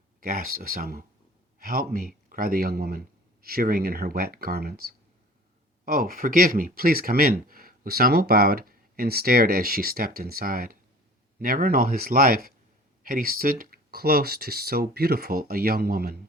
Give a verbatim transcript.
gasped Osamu. "Help me," cried the young woman, shivering in her wet garments. "Oh, forgive me. Please come in." Osamu bowed and stared as she stepped inside. Never in all his life had he stood close to so beautiful a young woman.